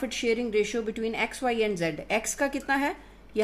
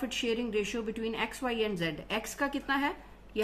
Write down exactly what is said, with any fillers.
Sharing ratio between x Y and Z. X का कितना है,